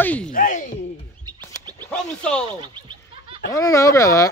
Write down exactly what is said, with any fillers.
Hey! Hey! Problem solved! I don't know about that.